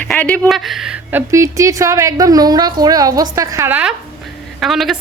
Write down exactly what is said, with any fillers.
Adi পুরো PT সব একদম নোংরা করে অবস্থা খারাপ। এখন ওকে